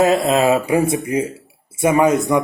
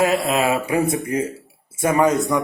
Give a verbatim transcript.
В принципі, це мають знати